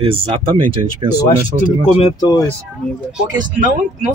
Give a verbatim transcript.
Exatamente, a gente pensou nessa alternativa. Eu acho que tu comentou isso comigo. Acho. Porque não, não